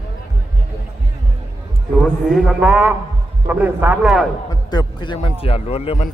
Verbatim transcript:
สูสีกันบ่สำเร็จสามร้อยมันเติบคือยังมันเสียล้วนหรือมัน